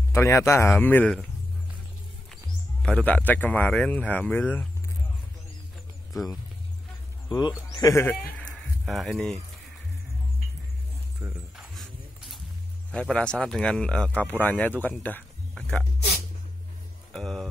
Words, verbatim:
ternyata hamil. Baru tak cek kemarin hamil. Tuh. Bu. Nah, ini. Tuh. Saya penasaran dengan uh, kapurannya itu kan udah agak uh,